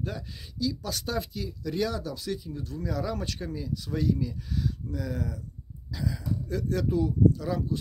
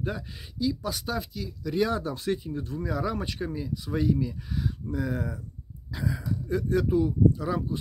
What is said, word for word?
Да, и поставьте рядом с этими двумя рамочками своими э, э, эту рамку